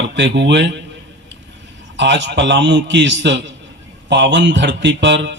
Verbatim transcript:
करते हुए आज पलामू की इस पावन धरती पर